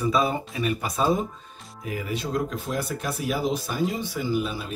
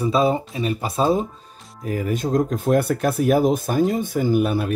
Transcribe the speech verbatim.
presentado en el pasado. Eh, de hecho creo que fue hace casi ya dos años, en la Navidad